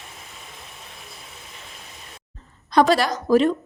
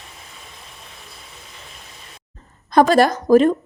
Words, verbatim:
അപ്പോൾ ഇതാ ഒരു